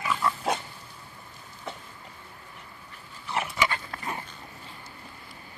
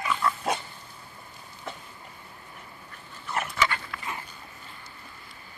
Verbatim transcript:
(no speech)